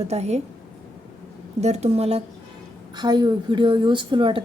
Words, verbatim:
आहे. जर तुम्हाला हा व्हिडिओ युजफुल वाटत